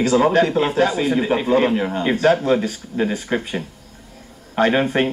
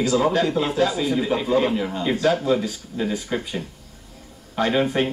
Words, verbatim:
Because a lot of that, people out there feel you've got blood if, on your hands. If that were the description, I don't think